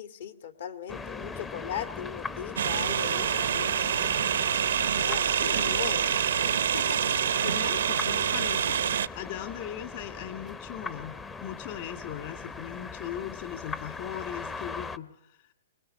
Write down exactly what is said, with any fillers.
Sí, sí, totalmente. Un chocolate, una gotita, algo dulce. Ah, sí, no. Allá donde vives hay, hay mucho, mucho de eso, ¿verdad? Se come mucho dulce, los alfajores, qué rico.